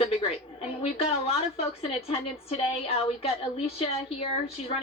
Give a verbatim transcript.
That'd be great. And we've got a lot of folks in attendance today. Uh, we've got Alicia here. She's running